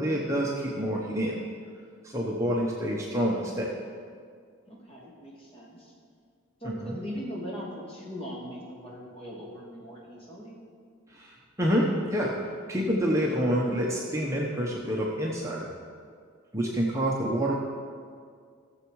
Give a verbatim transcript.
It does keep more heat in, so the boiling stays strong and steady. Okay, makes sense. So could hmm leaving the lid on for too long make the water boil over more easily? hmm Yeah, keeping the lid on lets steam and pressure build up inside, which can cause the water